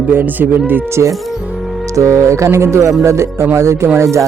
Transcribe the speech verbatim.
Belt সিবেল্ট দিচ্ছে। তো এখানে কিন্তু আমরা আমাদেরকে মানে